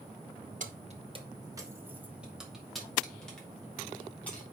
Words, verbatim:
(no speech)